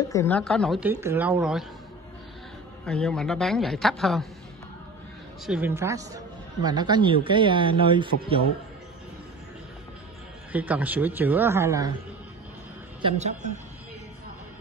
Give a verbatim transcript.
thì nó có nổi tiếng từ lâu rồi, nhưng mà nó bán vậy thấp hơn xê VinFast, mà nó có nhiều cái nơi phục vụ khi cần sửa chữa hay là chăm sóc đó.